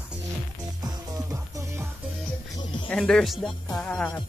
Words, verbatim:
And there's the cat.